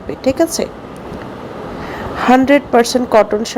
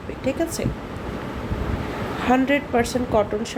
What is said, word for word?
ঠিক আছে, hundred percent cotton